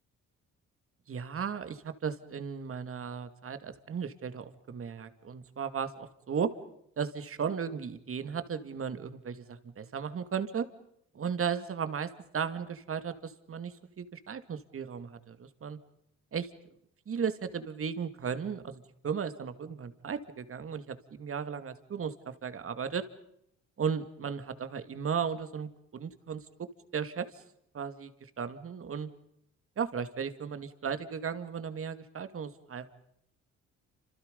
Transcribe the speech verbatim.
Ja, ich habe das in meiner Zeit als Angestellter oft gemerkt. Und zwar war es oft so, dass ich schon irgendwie Ideen hatte, wie man irgendwelche Sachen besser machen könnte. Und da ist es aber meistens daran gescheitert, dass man nicht so viel Gestaltungsspielraum hatte, dass man echt vieles hätte bewegen können. Also die Firma ist dann auch irgendwann pleite gegangen und ich habe sieben Jahre lang als Führungskraft da gearbeitet. Und man hat aber immer unter so einem Grundkonstrukt der Chefs quasi gestanden und ja, vielleicht wäre die Firma nicht pleite gegangen, wenn man da mehr Gestaltungsfrei